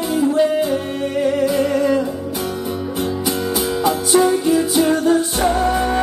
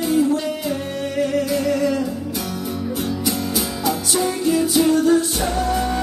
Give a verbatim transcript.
anywhere. I'll take you to the sun.